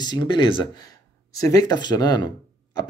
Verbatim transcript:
Sim, beleza. Você vê que está funcionando? A